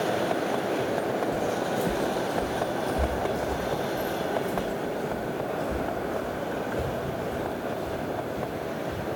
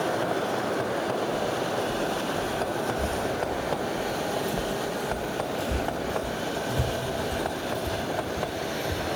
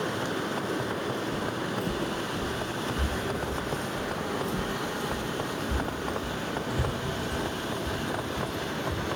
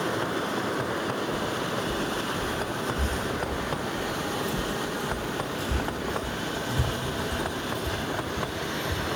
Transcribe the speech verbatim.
(no speech)